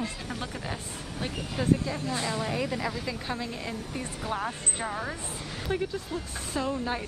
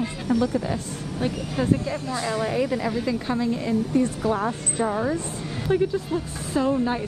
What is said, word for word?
And look at this. Like, does it get more L A than everything coming in these glass jars? Like, it just looks so nice.